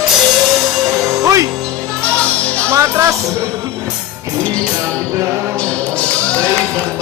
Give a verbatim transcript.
Uy! Matras!